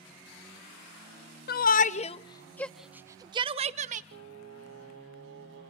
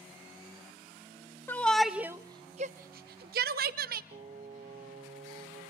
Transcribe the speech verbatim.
Who are you? Get, get away from me!